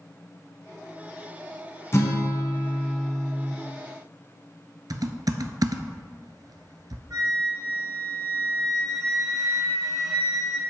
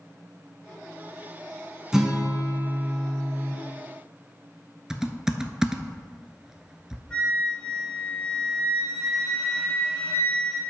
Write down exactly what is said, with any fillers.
(no speech)